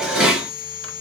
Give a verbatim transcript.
(no speech)